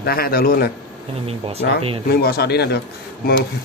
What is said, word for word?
Đã hai tờ luôn này. Thế là mình bỏ sọt đi là được. Mình bỏ sọt đi là được. Mà